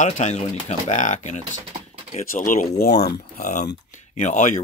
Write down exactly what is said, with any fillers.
lot of times when you come back and it's it's a little warm, um, you know, all your